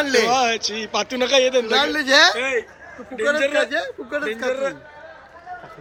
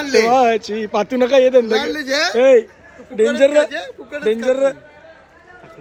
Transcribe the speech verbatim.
पाठू नका येत डेंजर डेंजर